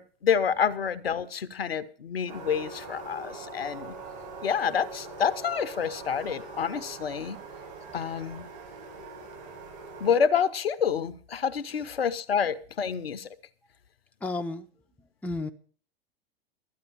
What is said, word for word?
there were other adults who kind of made ways for us. And yeah, that's that's how I first started, honestly. Um, what about you? How did you first start playing music? Um, mm,